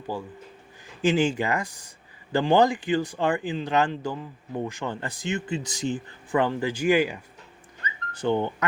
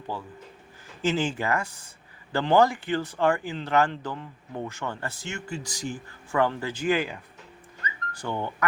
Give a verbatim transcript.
In a gas, the molecules are in random motion, as you could see from the G I F. So